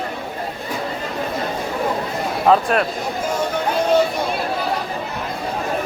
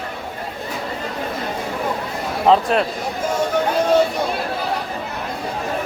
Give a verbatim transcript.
Archer.